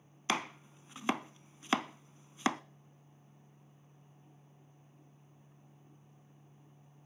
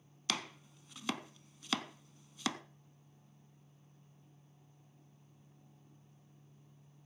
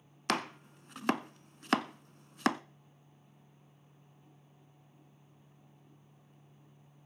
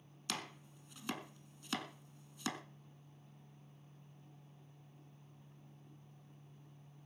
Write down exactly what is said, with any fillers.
(no speech)